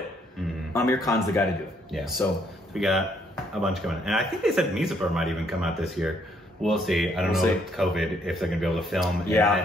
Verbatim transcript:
Mm-hmm. Amir Khan's the guy to do it. Yeah. So we got a bunch coming. And I think they said Mizafar might even come out this year. We'll see. I don't we'll know see. with COVID if they're going to be able to film. Yeah. And